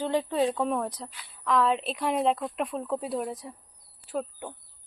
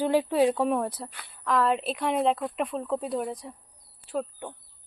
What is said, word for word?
চুল একটু এরকমই হয়েছে। আর এখানে দেখো একটা ফুলকপি ধরেছে ছোট্ট।